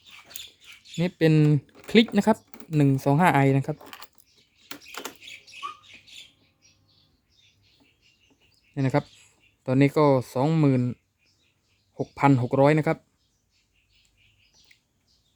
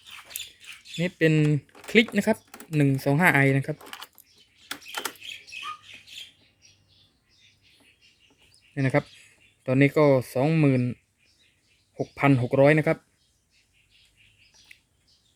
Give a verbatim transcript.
นี่เป็นคลิกนะครับหนึ่งสองห้าไอนะครับนี่นะครับตอนนี้ก็สองหมื่นหกพันหกร้อยนะครับ